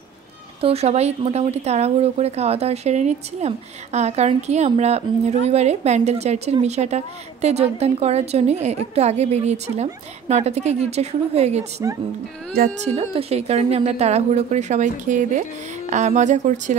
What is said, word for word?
তো সবাই মোটামুটি তাড়াহুড়ো করে খাওয়া দাওয়া সেরে নিচ্ছিলাম, কারণ কি আমরা রবিবারে ব্যান্ডেল চার্চের মিশাটাতে যোগদান করার জন্য একটু আগে বেরিয়েছিলাম। নটা থেকে গির্জা শুরু হয়ে গেছে যাচ্ছিল, তো সেই কারণে আমরা তাড়াহুড়ো করে সবাই খেয়ে দিয়ে মজা করছিলাম।